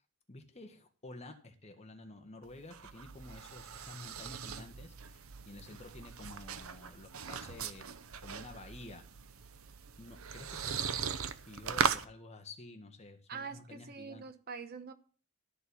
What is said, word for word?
¿Viste Holanda, este, Holanda no, Noruega, que tiene como esos, esas montañas gigantes y en el centro tiene como lo que parece como una bahía? No, creo que son fiordos, algo así, no sé, son Ah, unas es que montañas sí, los gigantes. países no.